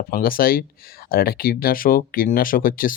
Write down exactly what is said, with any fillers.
fungicide আর একটা কীটনাশক কীটনাশক হচ্ছে